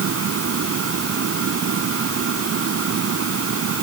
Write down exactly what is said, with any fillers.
(no speech)